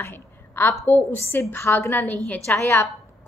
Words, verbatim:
है, आपको उससे भागना नहीं है। चाहे आप